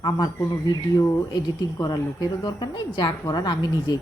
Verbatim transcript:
আমার কোনো video editing করার লোকেরও দরকার নেই, যা করার আমি নিজেই